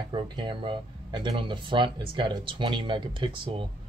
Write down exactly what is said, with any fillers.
macro camera, and then on the front it's got a twenty megapixel